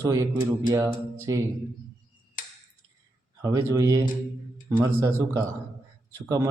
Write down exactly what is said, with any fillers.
સો એકવીસ રૂપિયા છે। હવે જોઈએ મરચાં સૂકા સૂકા